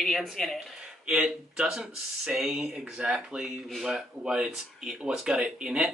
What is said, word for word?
ingredients in it. It doesn't say exactly what what it's what's got it in it.